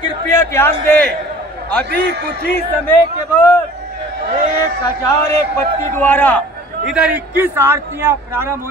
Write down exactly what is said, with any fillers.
कृपया ध्यान दे, अभी कुछ ही समय के बाद एक हजार एक पत्ती द्वारा इधर इक्कीस आरतियां प्रारंभ